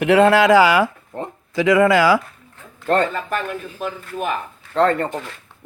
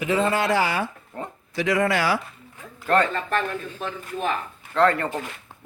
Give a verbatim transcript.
Sederhana ada? Oh? Sederhana ya? Kau lapangan super dua. Kau nyokap